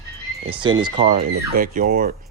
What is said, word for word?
and sit in his car in the backyard